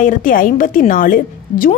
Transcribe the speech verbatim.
ஆயிரத்தி ஐம்பத்தி நாலு ஜூன்